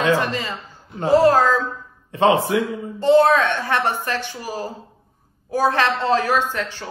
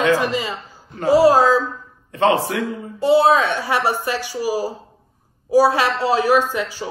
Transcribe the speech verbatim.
to them. No. Or if I was single, or have a sexual, or have all your sexual